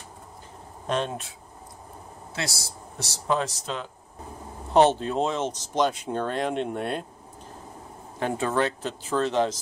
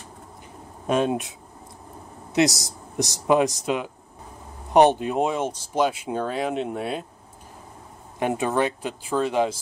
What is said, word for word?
and this is supposed to hold the oil splashing around in there and direct it through those